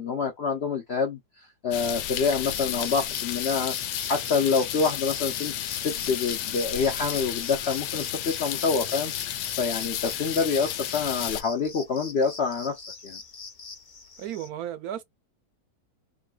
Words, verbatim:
ان هم يكون عندهم التهاب في الرئه مثلا او ضعف في المناعه. حتى لو في واحده مثلا ست هي حامل وبتدخن ممكن الطفل يطلع مشوه، فاهم؟ فيعني التدخين ده بيأثر فعلا على اللي حواليك وكمان بيأثر على نفسك يعني. ايوه، ما هو بيأثر